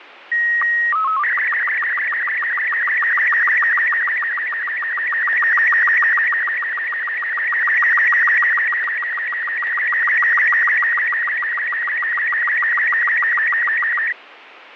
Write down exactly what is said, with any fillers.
(no speech)